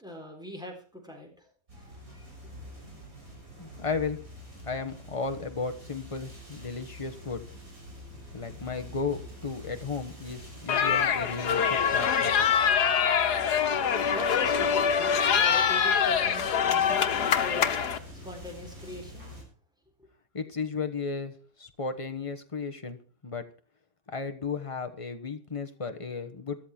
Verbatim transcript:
uh, we have to try it. I will. I am all about simple, delicious food. Like my go-to at home is usually a roasted pasta. Spontaneous creation. It's usually a spontaneous creation, but I do have a weakness for a good